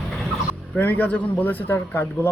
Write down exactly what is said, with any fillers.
প্রেমিকা যখন বলেছে তার কাঠগোলাপ